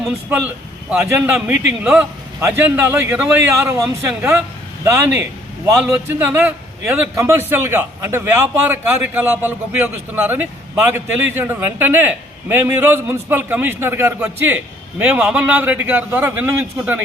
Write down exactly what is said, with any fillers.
Municipal agenda మీటింగ్లో అజెండాలో ఇరవై ఆరవ అంశంగా దాన్ని వాళ్ళు వచ్చిందన ఏదో కమర్షియల్గా అంటే వ్యాపార కార్యకలాపాలకు ఉపయోగిస్తున్నారని మాకు తెలియజేయడం వెంటనే మేము ఈరోజు మున్సిపల్ కమిషనర్ గారికి వచ్చి మేము అమర్నాథ్ రెడ్డి గారి ద్వారా విన్నవించుకుంటాను.